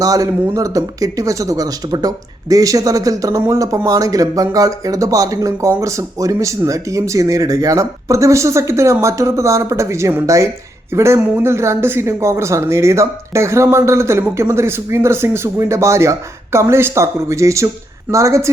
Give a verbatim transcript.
നാലിൽ മൂന്നിടത്തും കെട്ടിവെച്ച തുക നഷ്ടപ്പെട്ടു. ദേശീയ തലത്തിൽ തൃണമൂലിനൊപ്പമാണെങ്കിലും ബംഗാൾ ഇടതു പാർട്ടികളും കോൺഗ്രസും ഒരുമിച്ച് നിന്ന് ടി എം സി നേരിടുകയാണ്. പ്രതിപക്ഷ സഖ്യത്തിന് മറ്റൊരു പ്രധാനപ്പെട്ട വിജയമുണ്ടായി. ഇവിടെ മൂന്നിൽ രണ്ട് സീറ്റും കോൺഗ്രസാണ് നേടിയത്. ഡെഹ്റ മണ്ഡലത്തിൽ മുഖ്യമന്ത്രി സുഖീന്ദർ സിംഗ് സുഖുവിന്റെ ഭാര്യ കമലേഷ് താക്കൂർ വിജയിച്ചു. നരഗത്